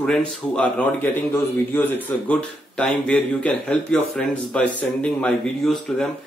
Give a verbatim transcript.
Students who are not getting those videos, it's a good time where you can help your friends by sending my videos to them.